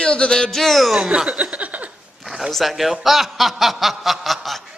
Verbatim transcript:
To their doom. How does that go?